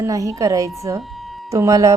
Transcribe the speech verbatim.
नाही करायचं. तुम्हाला